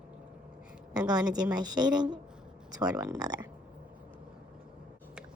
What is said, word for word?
I'm going to do my shading toward one another.